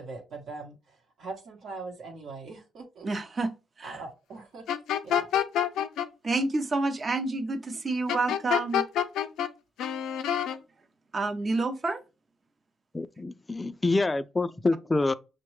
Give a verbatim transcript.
of it, but um, I have some flowers anyway. uh, yeah. Thank you so much, Angie. Good to see you. Welcome. Um, Nilofer? Yeah, I posted uh,